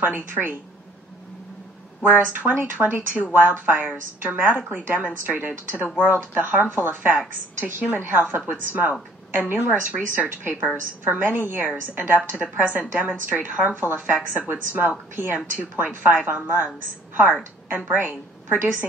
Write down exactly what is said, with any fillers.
twenty-three. Whereas twenty twenty-two wildfires dramatically demonstrated to the world the harmful effects to human health of wood smoke, and numerous research papers for many years and up to the present demonstrate harmful effects of wood smoke P M two point five on lungs, heart, and brain, producing